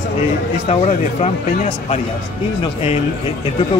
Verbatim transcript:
Eh, esta obra de Fran Peñas Arias y nos, el, el, el propio